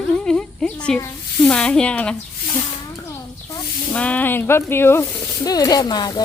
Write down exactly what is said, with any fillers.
ชิบมาเฮียนะมาเห็นพอดวิวดื้อแท้มา